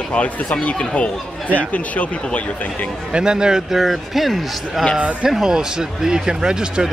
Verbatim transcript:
products to something you can hold, so yeah. you can show people what you're thinking. And then there, there are pins, uh, yes. pinholes that you can register